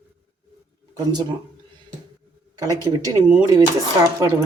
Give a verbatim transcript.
கொஞ்சமாக கலக்கி விட்டு நீ மூடி வச்சு சாப்பாடு